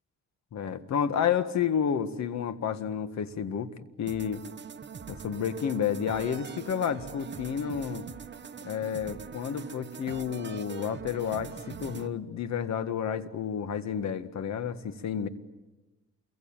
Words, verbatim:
É, pronto, aí eu sigo, sigo uma página no Facebook que é sobre Breaking Bad. E aí eles ficam lá discutindo é, quando foi que o Walter White se tornou de verdade o, Reis- o Heisenberg, tá ligado? Assim, sem medo.